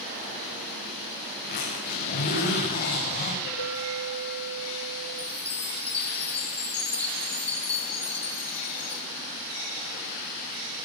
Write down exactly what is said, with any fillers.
(no speech)